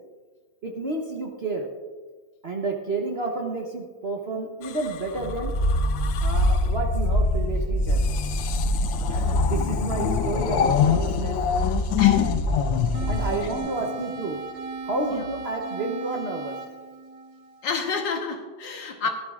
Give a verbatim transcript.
It means you care, and uh, caring often makes you perform even better than uh, what you have previously done. And this is my story about nervousness. And I want to ask you too, how do you act when you are nervous?